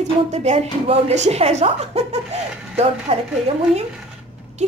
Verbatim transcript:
تمونطي بها الحلوه ولا شي حاجه الدور بحال هكا. المهم